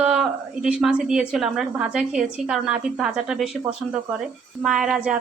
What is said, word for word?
তো ইলিশ মাছই দিয়েছিল, আমরা ভাজা খেয়েছি কারণ আবিদ ভাজাটা বেশি পছন্দ করে। মায়েরা যা